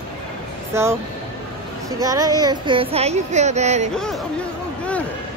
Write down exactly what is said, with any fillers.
So, she got her ears pierced. How you feel, Daddy? Good. I'm, I'm good.